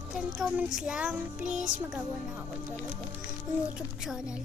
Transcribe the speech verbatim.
ten comments lang. Please, magawa na ako talaga ng YouTube channel.